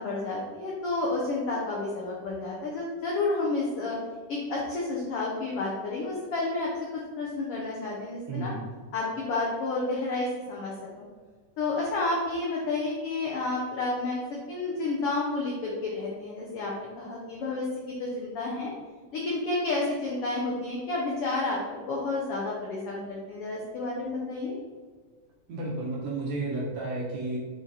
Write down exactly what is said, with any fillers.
पड़ जाती है, तो चिंता का भी सबक बन जाता है। ज ज़रूर हम इस अ, एक अच्छे सुझाव की बात करेंगे, उससे पहले मैं आपसे कुछ प्रश्न करना चाहती हूँ, जिससे ना हुँ। आपकी बात को और गहराई से समझ सकूँ। तो अच्छा, आप ये बताइए कि अ, रात में अक्सर किन चिंताओं को लेकर के रहते हैं? जैसे आपने कहा कि भविष्य की तो चिंता है, लेकिन क्या-क्या ऐसी चिंताएँ होती हैं? क्या विचार आपको बहुत ज़्यादा परेशान करते हैं? ज़रा इसके बारे में बताइए। बिल्कुल, मतलब मुझे लगता है कि